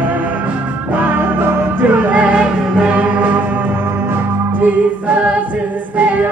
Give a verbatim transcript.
Jesus is there.